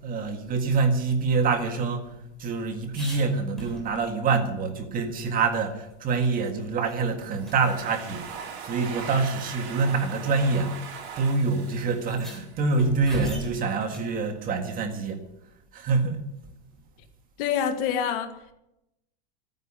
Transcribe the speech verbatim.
呃一个计算机毕业大学生，就是一毕业可能就能拿到一万多，就跟其他的专业就拉开了很大的差距。所以说当时是无论哪个专业都有这个转，都有一堆人就想要去转计算机。对呀，对呀，